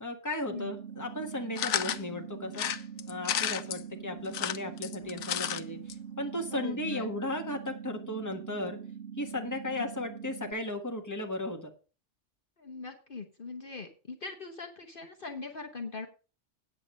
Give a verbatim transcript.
अ, काय होतं, आपण संडेचा दिवस निवडतो कसं अ, आपल्याला असं वाटतं, की आपला संडे आपल्यासाठी असायला पाहिजे. पण तो संडे बरोबर. एवढा घातक ठरतो नंतर, की संध्याकाळी असं वाटते सकाळी लवकर उठलेलं बरं होतं. नक्कीच. म्हणजे इतर दिवसांपेक्षा ना संडे फार कंटाळा